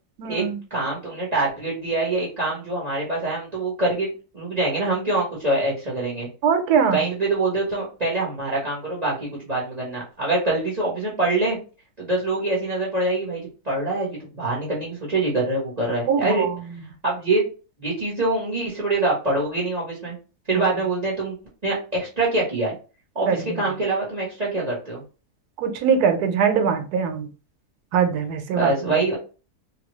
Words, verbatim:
एक हम्म। काम तुमने टारगेट दिया है या एक काम जो हमारे पास आया, हम तो वो करके रुक जाएंगे ना, हम क्यों और कुछ एक्स्ट्रा करेंगे। और क्या। कहीं पे तो बोलते हो तो पहले हमारा काम करो, बाकी कुछ बाद में करना। अगर गलती से ऑफिस में पढ़ ले तो दस लोगों की ऐसी नजर पड़ जाएगी, भाई जी पढ़ रहा है जी, तो बाहर निकलने की सोचे, जी कर रहा है वो कर रहा है ओहो। अरे। अब ये ये चीजें होंगी, इससे बड़ी तो आप पढ़ोगे नहीं ऑफिस में। फिर बाद में हम्म। बोलते हैं तुमने एक्स्ट्रा क्या किया है, ऑफिस के सही काम में। के अलावा तुम एक्स्ट्रा क्या करते हो। कुछ नहीं करते, झंड मारते हैं हम। हद है वैसे बस वाकई। वही